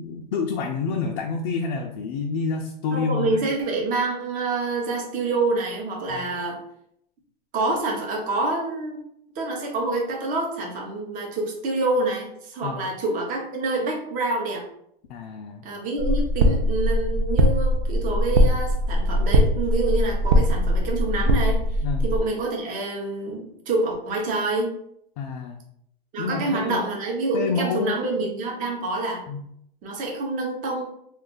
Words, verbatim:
Tự chụp ảnh luôn ở tại công ty hay là phải đi ra studio? Không, bọn mình sẽ phải mang ờ, ra studio này, hoặc là có sản phẩm ờ, có, tức là sẽ có một cái catalog sản phẩm mà chụp studio này, hoặc là chụp ở các cái nơi background đẹp. À. À, ví dụ như tính như kỹ thuật cái uh, sản phẩm đấy, ví dụ như là có cái sản phẩm về kem chống nắng này, à. Thì bọn mình có thể um, chụp ở ngoài trời. À. Nó các cái hoạt động là đấy, ví dụ cái kem chống nắng bên mình nhá, đang có là nó sẽ không nâng tông